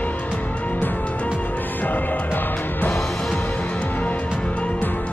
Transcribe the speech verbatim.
(no speech)